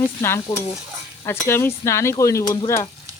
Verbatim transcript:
আমি স্নান করব। আজকে আমি স্নানই করিনি বন্ধুরা,